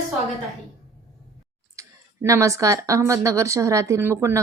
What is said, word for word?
स्वागत आहे. नमस्कार. अहमदनगर शहरातील मुकुंद